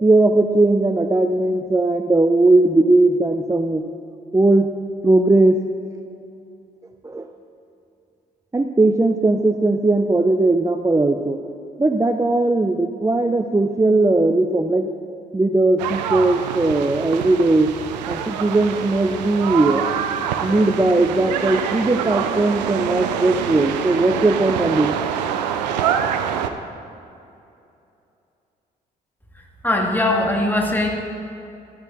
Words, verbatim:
fear of a change and attachments and uh, old beliefs and some old progress and patience, consistency, and positive example also. But that all required a social uh, reform, like leaders, teachers, uh, every day, and citizens must be uh, lead by example. Previous actions and not virtual. So, what's your point on this? Ah, yeah, you are saying